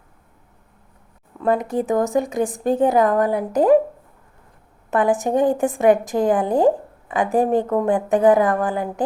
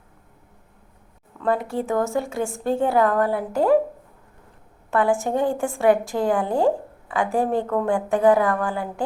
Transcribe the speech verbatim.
మనకి దోశలు క్రిస్పీగా రావాలంటే పలచగా అయితే స్ప్రెడ్ చేయాలి. అదే మీకు మెత్తగా రావాలంటే